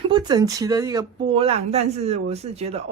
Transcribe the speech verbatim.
不整齐的一个波浪，但是我是觉得